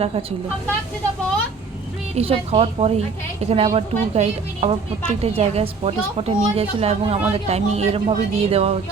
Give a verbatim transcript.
রাখা ছিল। এইসব খাওয়ার পরেই এখানে আবার ট্যুর গাইড আবার প্রত্যেকটা জায়গায় স্পটে স্পটে নিয়ে যাচ্ছিলো এবং আমাদের টাইমিং এরমভাবে দিয়ে দেওয়া হচ্ছে।